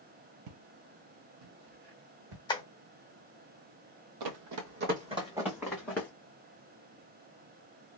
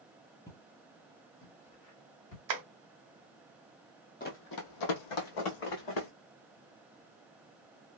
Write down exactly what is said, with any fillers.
(no speech)